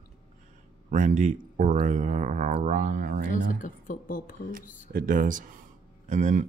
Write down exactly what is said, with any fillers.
Randy Orton. It looks like a football pose. It does. And then